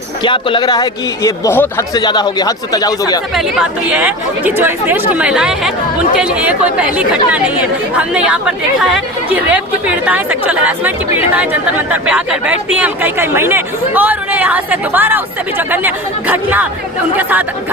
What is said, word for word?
क्या आपको लग रहा है कि ये बहुत हद से ज्यादा हो गया, हद से तजावुज हो गया? सबसे पहली बात तो ये है कि जो इस देश की महिलाएं हैं उनके लिए ये कोई पहली घटना नहीं है। हमने यहाँ पर देखा है कि रेप की पीड़िताएं, सेक्सुअल हैरेसमेंट की पीड़िताएं जंतर मंतर पे आकर बैठती हैं कई कई महीने और उन्हें यहाँ से दोबारा उससे भी जघन्य घटना उनके साथ